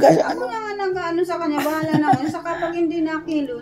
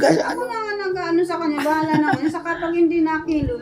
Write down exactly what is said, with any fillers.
Kasi ano? Kung nga nag-ano sa kanya, bahala na ako. Saka pag hindi nakilo,